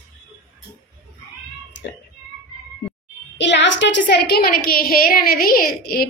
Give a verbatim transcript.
ఈ లాస్ట్ వచ్చేసరికి మనకి హెయిర్ అనేది